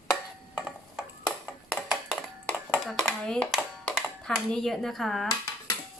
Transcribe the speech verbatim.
ตะไคร้ทานเยอะๆนะคะ